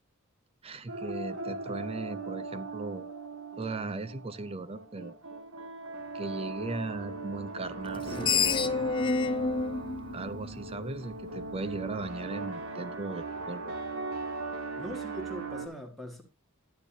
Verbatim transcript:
Que te truene, por ejemplo, o sea, es imposible, ¿verdad? Pero que llegue a como encarnarse algo así, ¿sabes? De que te puede llegar a dañar en, dentro de tu cuerpo. No, sí, de hecho pasa, pasa.